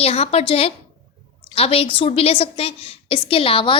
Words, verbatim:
यहाँ पर जो है आप एक सूट भी ले सकते हैं। इसके अलावा